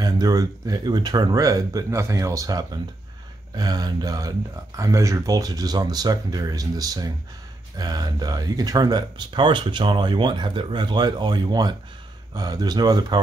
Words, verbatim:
and there would, it would turn red, but nothing else happened. And uh, I measured voltages on the secondaries in this thing, and uh, you can turn that power switch on all you want, have that red light all you want. Uh, there's no other power